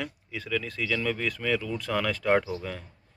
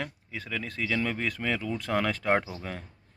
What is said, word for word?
इस rainy season में भी इसमें रूट्स आना स्टार्ट हो गए हैं।